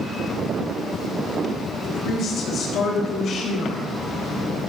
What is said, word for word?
Priests escorted through Shiloh.